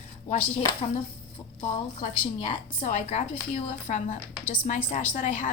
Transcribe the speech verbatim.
washi tape from the fall collection yet, so I grabbed a few from just my stash that I have